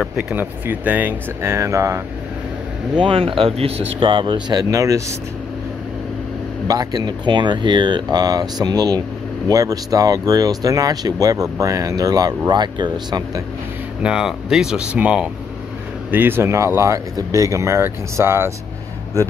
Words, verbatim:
picking up a few things, and uh, one of you subscribers had noticed back in the corner here uh, some little Weber style grills. They're not actually Weber brand, they're like Riker or something. Now these are small, these are not like the big American size. The